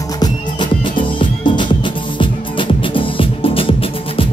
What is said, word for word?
(no speech)